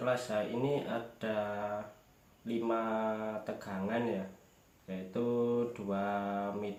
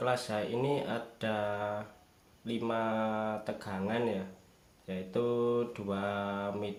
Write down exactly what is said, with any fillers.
kelas saya ini ada lima tegangan ya, yaitu dua mid